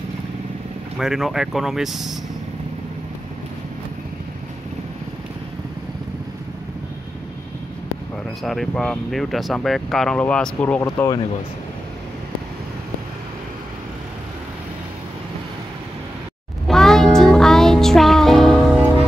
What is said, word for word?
Merino ekonomis. Bareng Farm ini udah sampai Karanglewas Purwokerto ini, bos. Why do I try?